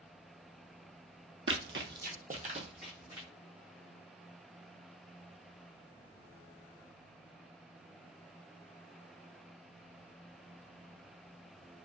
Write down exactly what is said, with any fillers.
(no speech)